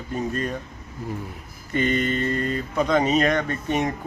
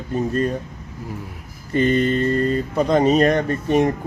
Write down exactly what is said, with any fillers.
ਪੀਂਦੇ ਆ ਤੇ ਪਤਾ ਨਹੀਂ ਹੈ ਵੀ ਕਿ